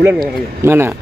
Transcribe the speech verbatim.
Mana?